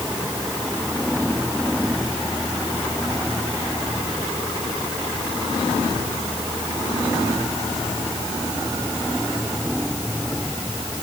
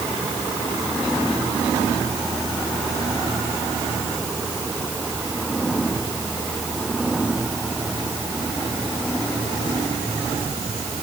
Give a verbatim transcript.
(no speech)